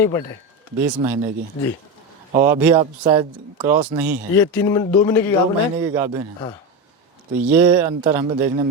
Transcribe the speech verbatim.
बीस महीने की जी। और अभी आप शायद क्रॉस नहीं है, ये तीन महीने दो महीने की दो महीने की गाभिन है। हाँ। तो ये अंतर हमें देखने